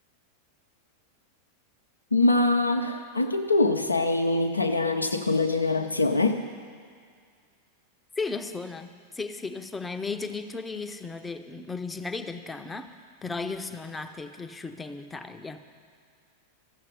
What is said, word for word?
Ma anche tu sei italiana di seconda generazione? Sì, lo sono. Sì, sì, lo sono. I miei genitori sono de- originari del Ghana, però io sono nata e cresciuta in Italia.